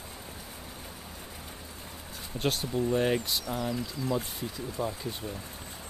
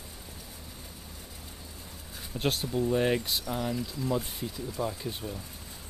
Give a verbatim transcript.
adjustable legs and mud feet at the back as well.